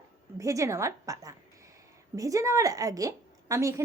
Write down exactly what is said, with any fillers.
ভেজে নেওয়ার পালা। ভেজে নেওয়ার আগে আমি এখানে